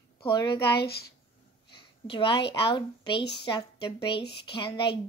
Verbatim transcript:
Poltergeist, dry out base after base. Can they